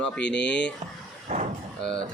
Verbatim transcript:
ว่าปีนี้เอ่อ